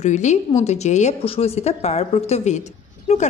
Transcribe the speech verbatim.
Bryli mund të gjeje pushuesit e parë për këtë vit. Nuk